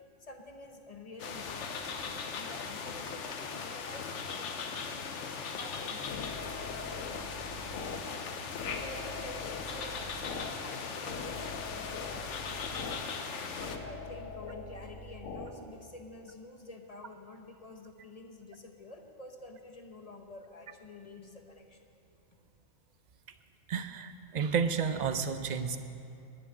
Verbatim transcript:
something is really think when clarity and chaos mixed signals lose their power not because the feelings disappear, because confusion no longer actually needs the connection. Intention also changes